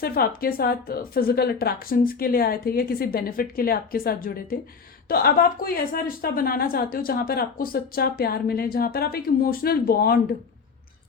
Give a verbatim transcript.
सिर्फ आपके साथ फिजिकल अट्रैक्शंस के लिए आए थे या किसी बेनिफिट के लिए आपके साथ जुड़े थे, तो अब आप कोई ऐसा रिश्ता बनाना चाहते हो जहाँ पर आपको सच्चा प्यार मिले, जहाँ पर आप एक इमोशनल बॉन्ड